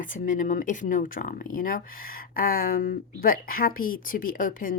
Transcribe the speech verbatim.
At a minimum, if no drama, you know. Um, but happy to be open